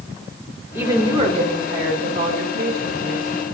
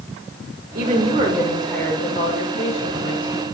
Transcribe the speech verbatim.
Even you are getting tired with all your faces.